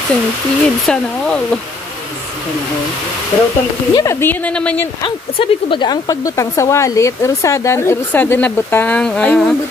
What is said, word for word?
Yun, sana all. Pero yan na, diyan na naman yan. Ang, sabi ko baga, ang pagbutang sa wallet, erusada, erusada na butang. Uh,